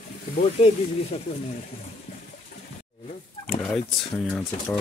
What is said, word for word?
बोटै बिग्रिसक्यो मेरो। गाइस यहाँ चाहिँ